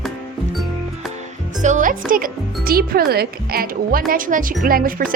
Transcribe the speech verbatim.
So let's take a deeper look at what natural language processing